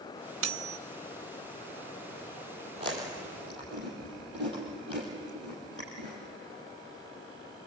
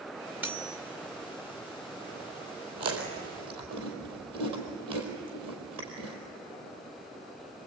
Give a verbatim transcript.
(no speech)